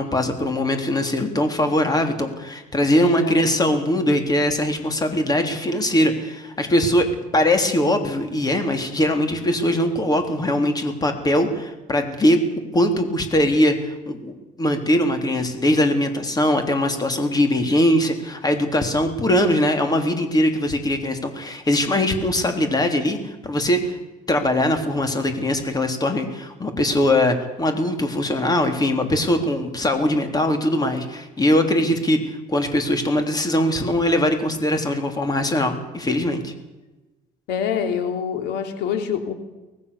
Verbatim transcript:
passa por um momento financeiro tão favorável. Então, trazer uma criança ao mundo requer essa responsabilidade financeira. As pessoas, parece óbvio, e é, mas geralmente as pessoas não colocam realmente no papel para ver o quanto custaria manter uma criança, desde a alimentação até uma situação de emergência, a educação, por anos, né? É uma vida inteira que você cria criança. Então, existe uma responsabilidade ali para você trabalhar na formação da criança para que ela se torne uma pessoa, um adulto funcional, enfim, uma pessoa com saúde mental e tudo mais. E eu acredito que quando as pessoas tomam a decisão, isso não é levado em consideração de uma forma racional, infelizmente. É, eu, eu acho que hoje o